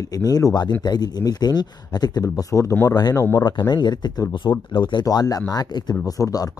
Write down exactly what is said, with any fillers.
الايميل وبعدين تعيد الايميل تاني، هتكتب الباسورد مره هنا ومره كمان. يا ريت تكتب الباسورد، لو تلاقيته علق معاك اكتب الباسورد ارقام.